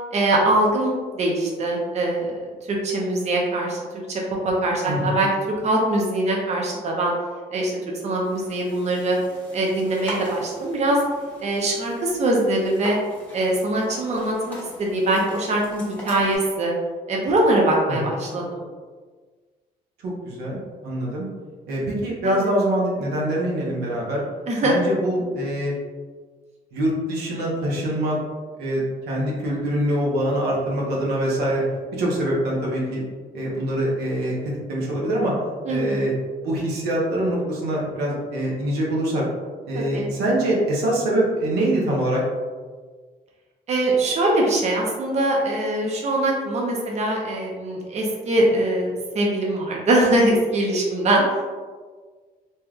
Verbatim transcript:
Eee, algım değişti, eee, Türkçe müziğe karşı, Türkçe pop'a karşı Hı hatta hı. belki Türk halk müziğine karşı da ben, eee, işte, Türk sanat müziği bunları, eee, dinlemeye de başladım. Biraz, eee, şarkı sözleri ve, eee, sanatçının anlatmak istediği belki o şarkının hikâyesi, eee, buralara Hı bakmaya hı. başladım. Çok güzel, anladım. Eee, peki biraz daha o zaman d nedenlerine inelim beraber. Sence bu, eee, yurt dışına taşınmak, eee, kendi kültürünle o bağını arttırmak adına vs. birçok sebepten tabii ki, eee, bunları, eee, tetiklemiş olabilir ama, Hı hı. eee, bu hissiyatların noktasına biraz, eee, inecek olursak, eee, Tabii. sence esas sebep, eee, neydi tam olarak? Eee, şöyle bir şey aslında, eee, şu an aklıma mesela, emm, eski, eee, sevgilim vardı eski ilişkimden.